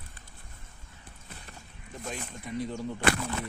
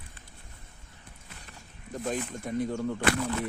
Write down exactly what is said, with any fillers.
இந்த பைட்டில் தண்ணி திறந்து விட்டோம்னா